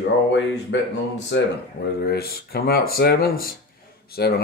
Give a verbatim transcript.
You're always betting on the seven, whether it's come out sevens, seven